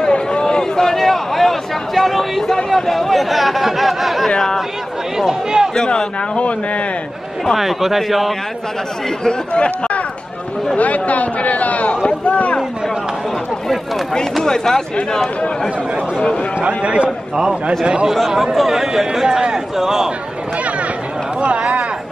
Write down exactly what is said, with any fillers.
一三六，还有想加入一三六的未来，对啊，哦，真的很难混呢。哎，国泰兄，来打这个啦，秘书会查询哦。好，谢谢。工作人员跟参与者哦。过来啊。